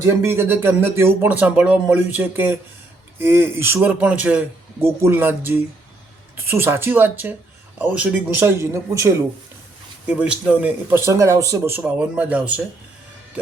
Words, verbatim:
જેમ બી કહે છે કે અમને તેવું પણ સાંભળવા મળ્યું છે કે એ ઈશ્વર પણ છે ગોકુલનાથજી, શું સાચી વાત છે? આવું શ્રી ગુસાઈજીને પૂછેલું એ વૈષ્ણવને. એ પ્રસંગ જ આવશે બસો બાવનમાં જ આવશે.